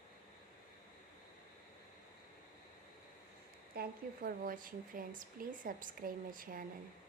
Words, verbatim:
Thank you for watching friends. Please subscribe my channel.